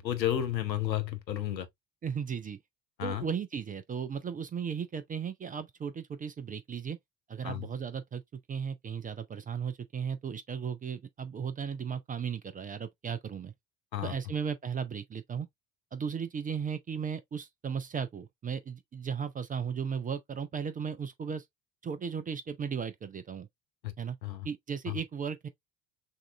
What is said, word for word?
वो ज़रूर मैं मँगवा के पढ़ूँगा। जी, जी। तो हाँ, वही चीज़ है, तो मतलब उसमें यही कहते हैं कि आप छोटे-छोटे से ब्रेक लीजिए। अगर आप हाँ, बहुत ज़्यादा थक चुके हैं, कहीं ज़्यादा परेशान हो चुके हैं, तो स्टक होके अब होता है ना दिमाग काम ही नहीं कर रहा है, यार अब क्या करूँ मैं? तो हाँ, ऐसे में मैं पहला ब्रेक लेता हूँ। और दूसरी चीज़ें हैं कि मैं उस समस्या को मैं ज जहाँ फँसा हूँ, जो मैं वर्क कर रहा हूँ, पहले तो मैं उसको बस छोटे-छोटे स्टेप में डिवाइड कर देता हूँ, है ना? अच्छा, कि जैसे हाँ, एक वर्क है